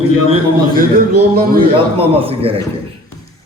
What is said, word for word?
Yapmaması, yapmaması gerekir.